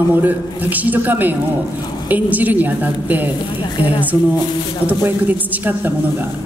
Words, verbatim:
守るタキシード仮面を演じるにあたって、えー、その男役で培ったものが